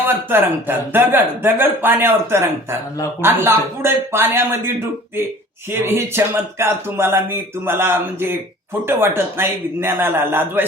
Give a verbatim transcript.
पाण्यावर तरंगतात, दगड दगड पाण्यावर तरंगतात आणि लाकूड पाण्यामध्ये डुबते. हे हे चमत्कार तुम्हाला मी तुम्हाला म्हणजे खोटं वाटत नाही, विज्ञानाला लाजवाय